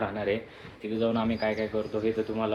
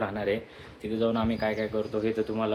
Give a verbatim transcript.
राहणार आहे. तिथे जाऊन आम्ही काय काय करतो हे तर तुम्हाला